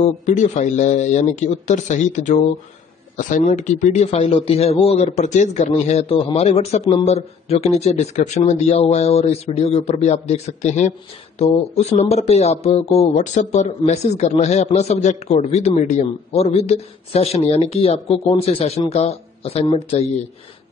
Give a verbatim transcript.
तो PDF file है, यानी कि उत्तर सहित जो असाइनमेंट की पीडीएफ फाइल होती है, वो अगर परचेज करनी है तो हमारे व्हाट्सएप नंबर जो कि नीचे डिस्क्रिप्शन में दिया हुआ है और इस वीडियो के ऊपर भी आप देख सकते हैं, तो उस नंबर पे आपको व्हाट्सएप पर मैसेज करना है अपना सब्जेक्ट कोड विद मीडियम और विद सेशन, यानी कि आपको कौन से सेशन का असाइनमेंट चाहिए।